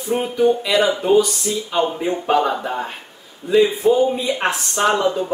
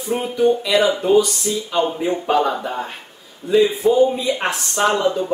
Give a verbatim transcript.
fruto era doce ao meu paladar. Levou-me à sala do